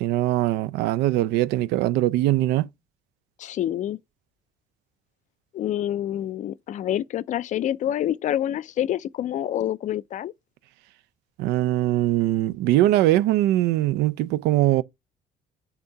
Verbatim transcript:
Si no, ándate, olvídate, ni cagando lo pillan ni nada. Sí. Mm, a ver, ¿qué otra serie? ¿Tú has visto alguna serie así como o documental? Mm, vi una vez un, un tipo como